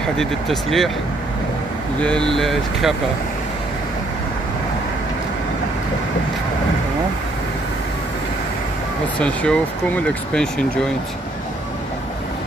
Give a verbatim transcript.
حديد التسليح للكابا. هسه نشوفكم الاكسبنشن جوينت.